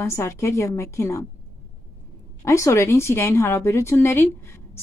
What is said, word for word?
սարքեր և մեքենա։ Այս օրերին սիրային հարաբերություններին